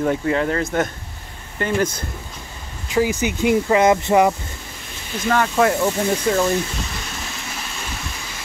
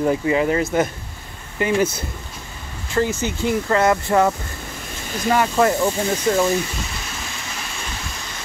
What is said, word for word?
like we are. There's the famous Tracy King Crab Shop. It's not quite open this early.